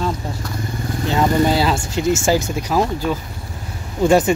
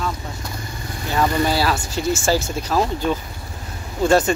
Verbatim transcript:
यहाँ पर यहाँ पर मैं यहाँ से फिर इस साइड से दिखाऊं जो उधर से